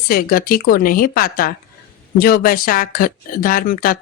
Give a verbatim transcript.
से गति को नहीं पाता। जो वैशाख धर्म तत्व